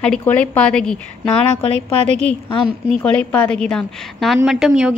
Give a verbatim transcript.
அடி கொலை பாதகி! நானா கொலை பாதகி? ஆம், நீ கொலை பாதகிதான். நான் மட்டும் யோகி